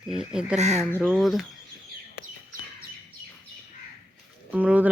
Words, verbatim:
ਤੇ ਇੱਧਰ ਹੈ ਅਮਰੂਦ ਅਮਰੂਦ